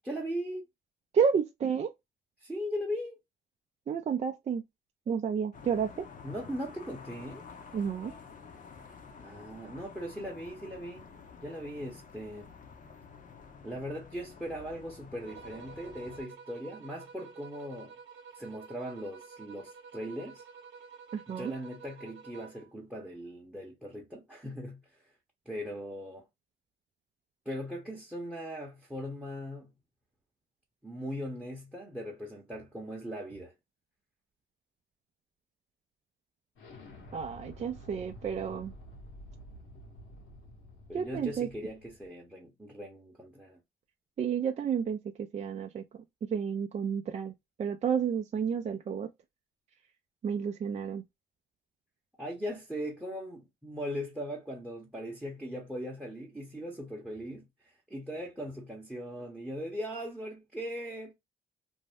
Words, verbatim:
Ya la vi. ¿Ya la viste? Sí, ya la vi. No me contaste. No sabía. ¿Lloraste? ¿No, no te conté? No. Ah, no, pero sí la vi, sí la vi. Ya la vi, este... La verdad yo esperaba algo súper diferente de esa historia, más por cómo se mostraban los, los trailers. Ajá. Yo la neta creí que iba a ser culpa del, del perrito, pero, pero creo que es una forma muy honesta de representar cómo es la vida. Ay, ya sé, pero Pero yo yo, yo sí pensé que quería que se re- reencontraran. sí, yo también pensé que se iban a reco- reencontrar, pero todos esos sueños del robot me ilusionaron. Ay, ya sé cómo molestaba cuando parecía que ya podía salir y se iba súper feliz y todavía con su canción y yo de Dios, ¿por qué?